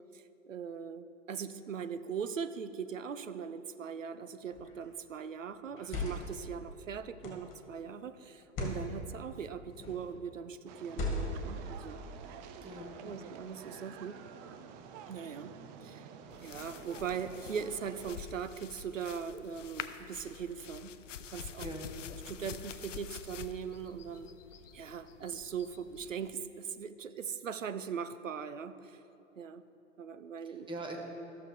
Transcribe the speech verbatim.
Äh, also d meine Große, die geht ja auch schon dann in zwei Jahren. Also, die hat noch dann zwei Jahre. Also, die macht das Jahr noch fertig und dann noch zwei Jahre. Und dann hat sie auch ihr Abitur und wird dann studieren gehen, ne? Also, ja, das sind alles so Sachen. Ja, ja. Ja, wobei hier ist halt vom Staat kriegst du da, ähm, 'n bisschen Hilfe. Du kannst auch Ja. 'n Studentenkredit dann nehmen und dann ja, also so vom ich denke, es es wird ist wahrscheinlich machbar, ja. Ja, aber weil Ja, äh